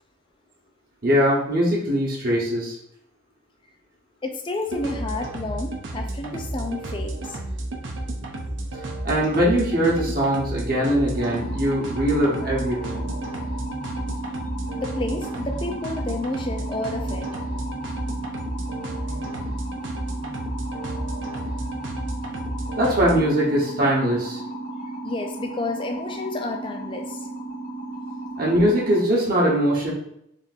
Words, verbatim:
Yeah, music leaves traces. It stays in your heart long after the sound fades. And when you hear the songs again and again, you relive everything. The place, the people, the emotion, all of it. That's why music is timeless. Yes, because emotions are timeless. And music is just not emotion,